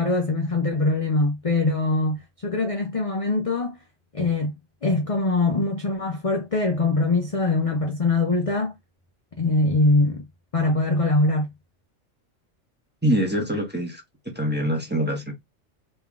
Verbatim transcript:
algo de semejante problema, pero yo creo que en este momento eh, es como mucho más fuerte el compromiso de una persona adulta eh, y para poder colaborar. Y es cierto lo que dices, que también la generación.